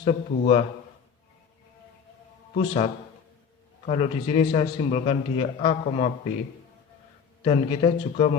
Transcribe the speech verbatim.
sebuah pusat, kalau di sini saya simbolkan dia A, B, dan kita juga